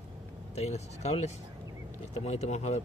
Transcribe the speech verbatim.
Está ahí en esos cables. En este momento vamos a ver